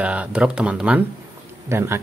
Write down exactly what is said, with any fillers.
drop teman-teman dan